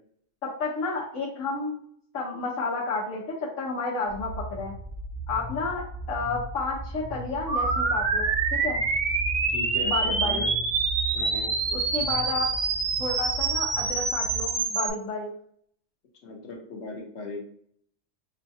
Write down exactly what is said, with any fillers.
तब तक ना एक हम सम- मसाला काट लेते हैं जब तक हमारे राजमा पक रहे हैं। आप ना अ, पाँच छह कलियां लहसुन काट लो, ठीक है, ठीक है, बारीक काट लिया। बारीक। हाँ हाँ। उसके बाद आप थोड़ा सा ना अदरक काट लो, बारीक बारीक। अच्छा, अदरक को बारीक बारीक।